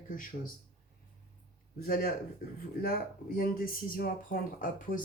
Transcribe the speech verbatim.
quelque chose. Vous allez, là, il y a une décision à prendre, à poser.